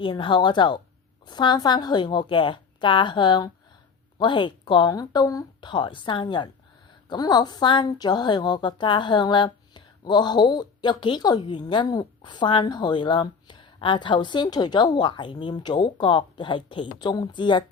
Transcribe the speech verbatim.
然後我就翻返去我嘅家鄉。我係廣東台山人，咁我翻咗去我個家鄉咧，我好有幾個原因翻去啦。啊，頭先除咗懷念祖國係其中之一